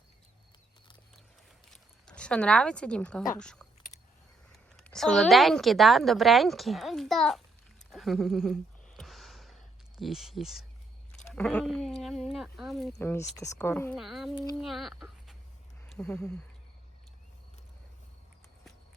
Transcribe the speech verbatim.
Що, нравиться, Дімка, горошок? Солоденький, да? Добренький? Да. Їсть, їсть. Їсти скоро.